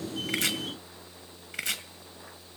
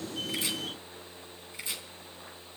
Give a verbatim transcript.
(no speech)